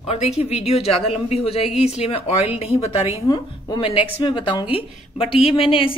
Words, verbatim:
और देखिए वीडियो ज्यादा लंबी हो जाएगी इसलिए मैं ऑयल नहीं बता रही हूँ, वो मैं नेक्स्ट में बताऊंगी। बट ये मैंने ऐसे